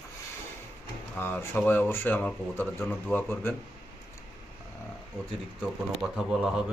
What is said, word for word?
আর সবাই অবশ্যই আমার কবুতরের জন্য দোয়া করবেন। অতিরিক্ত কোনো কথা বলা হবে